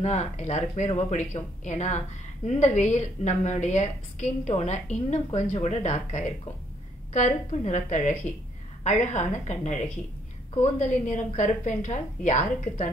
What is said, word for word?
எல்லாருக்குமே ரொம்ப பிடிக்கும். ஏன்னா இந்த வெயில் நம்மளுடைய ஸ்கின் டோனை இன்னும் கொஞ்சம் கூட டார்க்காக இருக்கும். கருப்பு நிறத்தழகி, அழகான கண்ணழகி. கூந்தலின் நிறம் கருப்பென்றால் யாருக்கு தான்